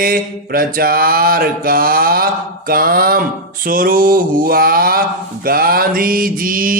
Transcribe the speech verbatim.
प्रचार का काम शुरू हुआ। गांधी जी